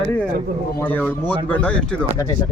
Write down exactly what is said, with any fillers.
ಮೂವತ್ತು ಬೇಡ ಎಷ್ಟಿದು?